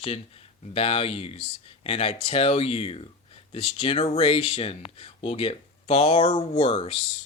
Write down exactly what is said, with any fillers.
values. And I tell you, this generation will get far worse